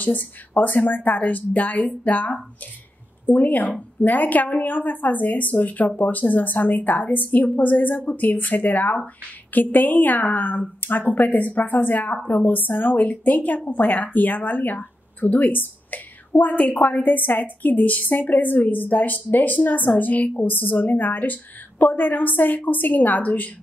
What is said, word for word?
orçamentárias da, da União, né? Que a União vai fazer suas propostas orçamentárias e o Poder Executivo Federal, que tem a, a competência para fazer a promoção, ele tem que acompanhar e avaliar tudo isso. O artigo quarenta e sete, que diz: sem prejuízo das destinações de recursos ordinários, poderão ser consignados